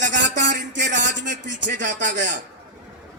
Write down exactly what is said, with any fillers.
लगातार इनके राज में पीछे जाता गया।